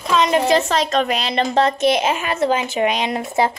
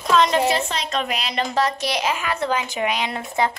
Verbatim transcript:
kind okay. of just like a random bucket. It has a bunch of random stuff.